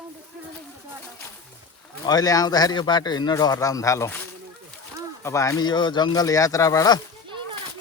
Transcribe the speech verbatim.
अहिले आउँदाखेरि यो बाटो हिँड्न डर लाग्न थालो। अब हामी यो जङ्गल यात्राबाट